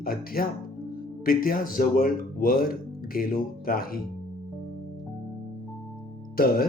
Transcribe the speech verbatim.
अद्याप पित्याजवळ वर गेलो नाही. तर